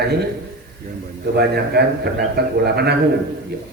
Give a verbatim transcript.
Ini kebanyakan pendapat ulama nahwu.